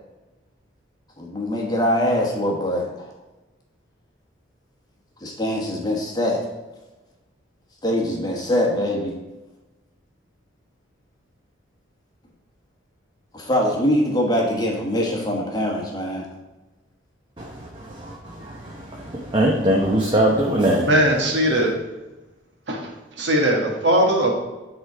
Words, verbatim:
We may get our ass whooped, but the stance has been set. Stage has been set, baby. Fellas, we need to go back to get permission from the parents, man. I ain't think we stopped doing that. Man, see that, see that, a father